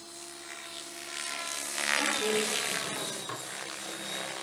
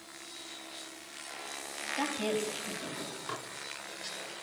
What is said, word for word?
Thank you.